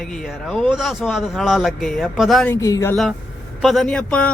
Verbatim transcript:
ਹੈਗੀ ਯਾਰ, ਉਹਦਾ ਸਵਾਦ ਸਾਲਾ ਲੱਗੇ ਆ, ਪਤਾ ਨਹੀਂ ਕੀ ਗੱਲ ਆ, ਪਤਾ ਨਹੀਂ ਆਪਾਂ